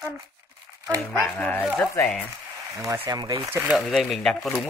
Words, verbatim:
Còn, còn mạng là rất rẻ. Nhưng mà xem cái chất lượng cái dây mình đặt có đúng không?